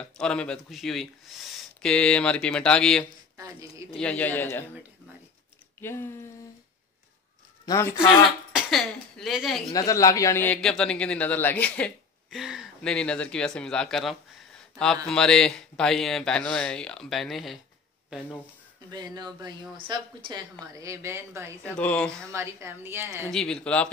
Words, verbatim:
और हमें बहुत खुशी हुई कि हमारी पेमेंट आ गई है। हाँ जी, या या या या ना भी खा ले जाएंगे, नजर लग जानी है, एक हफ्ता नहीं कि नजर लगे। नहीं नहीं नजर की वैसे मजाक कर रहा हूँ। आप हमारे भाई हैं, बहनों हैं, बहनें हैं, बहनों बहनों भाइयों सब कुछ है, हमारे बहन भाई सब तो हमारी फैमिलियां हैं जी। बिल्कुल आप